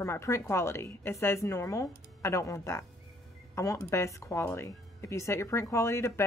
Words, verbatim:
For my print quality, it says normal. I don't want that. I want best quality. If you set your print quality to best